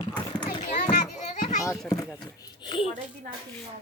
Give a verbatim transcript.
আচ্ছা ঠিক আছে।